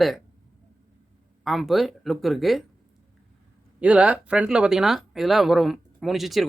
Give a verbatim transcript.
ஆம்பு look இருக்குது. இதில் ஃப்ரண்ட்டில் பார்த்தீங்கன்னா இதில் ஒரு மூணு சுவிட்ச் இருக்கும்.